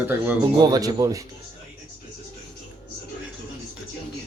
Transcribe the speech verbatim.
Tak bo głowa cię boli.